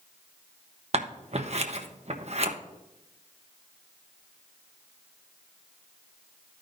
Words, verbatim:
(no speech)